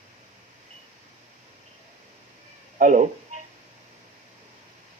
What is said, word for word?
Halo.